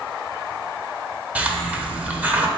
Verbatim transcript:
(no speech)